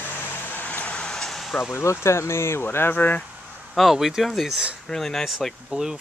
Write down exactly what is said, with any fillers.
Probably looked at me, whatever. Oh, we do have these really nice like blue